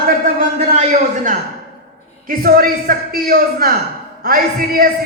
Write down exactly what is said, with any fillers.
वंदना योजना, किशोरी शक्ति योजना, आई C D S